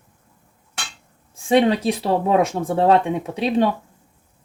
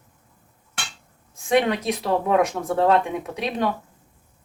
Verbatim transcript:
Сильно тісто борошном забивати не потрібно.